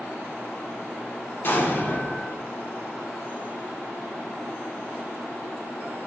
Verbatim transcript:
(no speech)